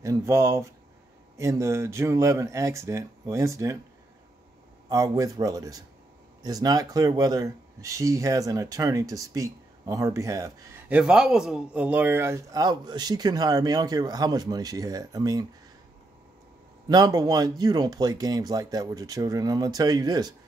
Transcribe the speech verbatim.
involved in the June eleventh accident or incident are with relatives. It's not clear whether she has an attorney to speak on her behalf. If I was a, a lawyer, I, I, she couldn't hire me. I don't care how much money she had. I mean, number one, you don't play games like that with your children. And I'm going to tell you this.